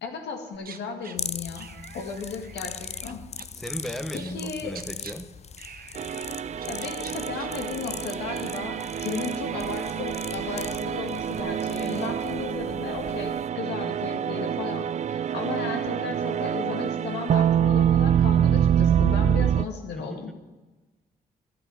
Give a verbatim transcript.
Evet aslında güzel değindin ya. Olabilir gerçekten. Senin beğenmediğin Peki, nokta ne peki? Ya benim işte beğenmediğim nokta galiba filmin çok abartı, abartılı olması bence. Yani ben filmi izlediğimde okey, güzel bir zevkliydi falan. Ama yani tekrar tekrar izlemek istemem de artık bu noktadan kalmadı açıkçası. Ben biraz ona sinir oldum.